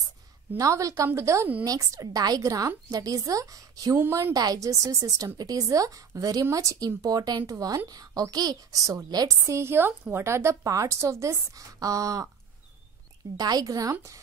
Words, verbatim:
Now we'll come to the next diagram, that is a human digestive system. It is a very much important one. Okay, so let's see here what are the parts of this uh, diagram.